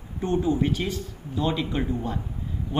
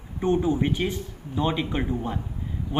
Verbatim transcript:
two two, which is not equal to one.